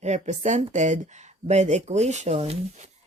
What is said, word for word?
represented by the equation